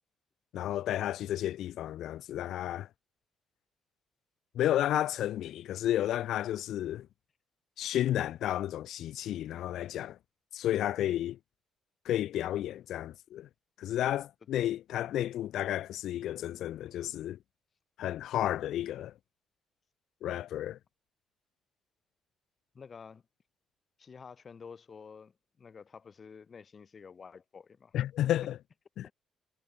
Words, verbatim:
然后带他去这些地方，这样子让他没有让他沉迷，可是有让他就是熏染到那种习气，然后来讲，所以他可以可以表演这样子。可是他内他内部大概不是一个真正的就是很 hard 的一个 rapper。那个嘻哈圈都说那个他不是内心是一个 white boy 吗？